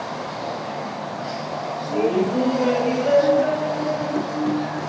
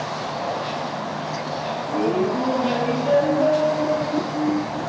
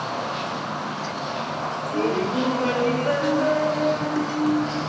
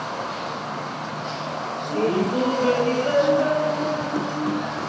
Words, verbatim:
We'll be right back.